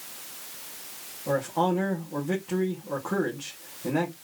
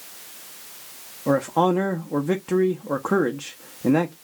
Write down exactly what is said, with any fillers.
or if honor or victory or courage, in that